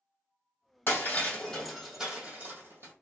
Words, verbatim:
(no speech)